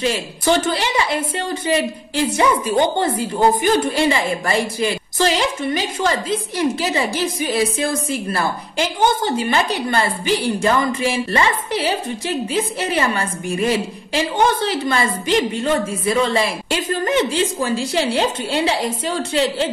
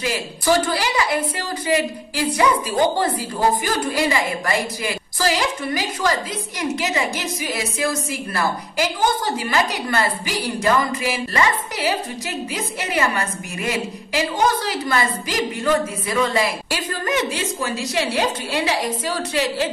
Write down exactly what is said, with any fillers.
trade. So to enter a sell trade is just the opposite of you to enter a buy trade. So you have to make sure this indicator gives you a sell signal, and also the market must be in downtrend. Lastly, you have to check this area must be red, and also it must be below the zero line. If you meet this condition, you have to enter a sell trade at